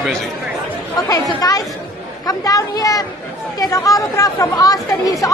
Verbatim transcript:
busy. Okay, so guys, come down here, get an autograph from Austin. He's